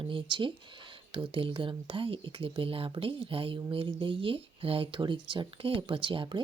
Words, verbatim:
બનીએ તો તેલ ગરમ થાય એટલે પહેલાં આપણે રાઈ ઉમેરી દઈએ. રાઈ થોડીક ચટકે પછી આપણે